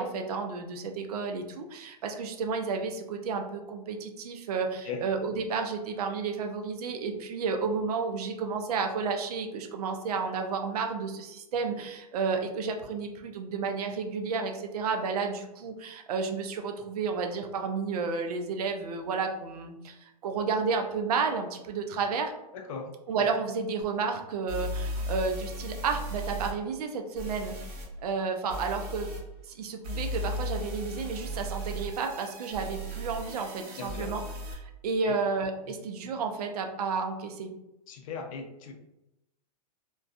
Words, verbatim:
en fait, hein, de de cette école et tout. Parce que justement, ils avaient ce côté un peu compétitif, heu OK. heu, au départ, j'étais parmi les favorisées et puis, heu, au moment où j'ai commencé à relâcher et que je commençais à en avoir marre de ce système, heu et que j'apprenais plus donc de manière régulière et cetera, bah, là, du coup, heu, je me suis retrouvée, on va dire, parmi, heu, les élèves, heu, voilà, qu'on qu'on regardait un peu mal, un petit peu de travers. D'accord. Ou alors on faisait des remarques, heu heu, du style: «Ah, bah, tu as pas révisé cette semaine». Heu, enfin, alors que s il se pouvait que parfois j'avais révisé, mais juste ça s'intégrait pas parce que j'avais plus envie, en fait, tout Bien sûr. simplement et Et heu et c'était dur, en fait, à à encaisser. super et tu